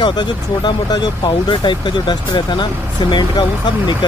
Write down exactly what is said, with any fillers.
क्या होता है, जो छोटा मोटा जो पाउडर टाइप का जो डस्ट रहता है ना सीमेंट का, वो सब निकल